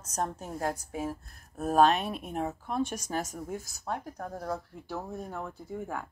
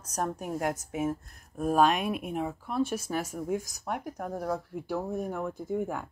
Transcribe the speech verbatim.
something that's been lying in our consciousness and we've swiped it under the rug. We don't really know what to do with that.